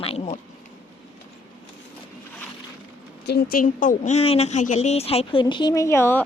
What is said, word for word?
ใหม่หมดจริงๆปลูกง่ายนะคะเยลลี่ใช้พื้นที่ไม่เยอะ